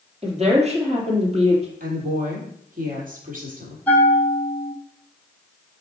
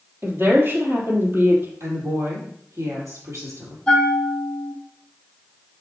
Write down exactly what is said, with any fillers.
If there should happen to be a And the boy? he asked persistently.